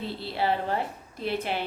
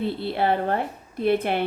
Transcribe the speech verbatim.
P E R Y T H I N